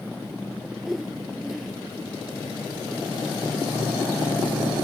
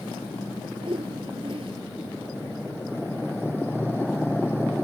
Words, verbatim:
(no speech)